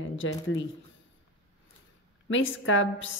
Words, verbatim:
And gently. May scabs